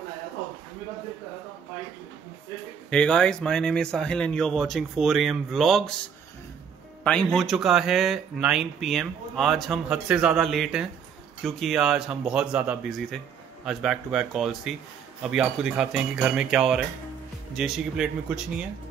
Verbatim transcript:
Hey guys, my name is Sahil and you're watching four A M vlogs. Time हो चुका है nine P M. आज हम हद से ज़्यादा लेट हैं क्योंकि आज हम बहुत ज़्यादा बिजी थे। आज बैक टू बैक कॉल्स थी। अभी आपको दिखाते हैं कि घर में क्या हो रहा है। जेशी की प्लेट में कुछ नहीं है,